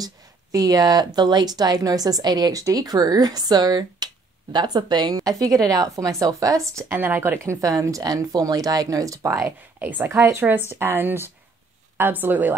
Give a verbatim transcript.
the uh, the late diagnosis A D H D crew, so that's a thing. I figured it out for myself first, and then I got it confirmed and formally diagnosed by a psychiatrist, and absolutely